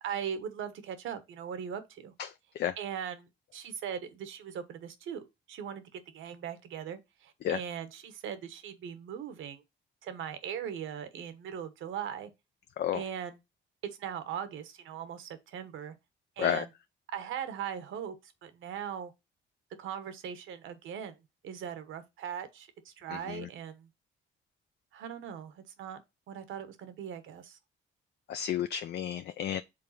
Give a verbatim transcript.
I would love to catch up. You know, what are you up to?" Yeah. And she said that she was open to this too. She wanted to get the gang back together, Yeah. and she said that she'd be moving to my area in middle of July, Oh, and it's now August, you know, almost September, right. and I had high hopes, but now the conversation again is at a rough patch. It's dry, Mhm. and I don't know. It's not what I thought it was gonna be, I guess. I see what you mean, and